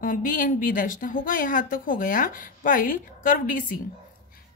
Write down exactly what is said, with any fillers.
B and B dash होगा, यहाँ तक हो गया। File curve D C.